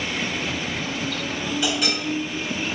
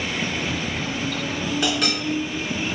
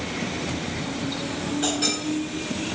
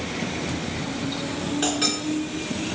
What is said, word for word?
(no speech)